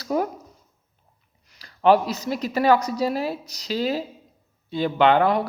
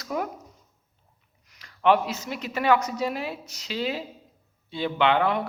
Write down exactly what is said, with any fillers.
इसको। अब इसमें कितने ऑक्सीजन है, छः, ये बारह हो